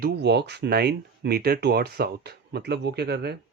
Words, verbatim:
do walks nine metre towards south, मतलब वो क्या कर रहे हैं,